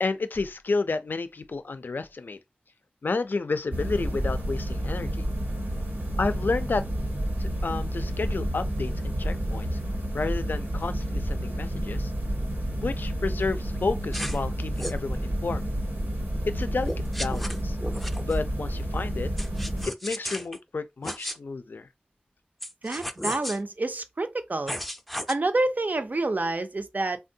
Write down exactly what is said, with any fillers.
And it's a skill that many people underestimate, managing visibility without wasting energy. I've learned that to, um, to schedule updates and checkpoints rather than constantly sending messages, which preserves focus while keeping everyone informed. It's a delicate balance, but once you find it, it makes remote work much smoother. That balance is critical. Another thing I've realized is that